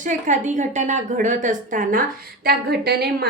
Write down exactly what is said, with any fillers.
एखादी घटना घडत असताना त्या घटने